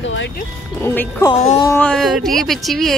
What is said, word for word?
मिखो ये बच्ची भी है।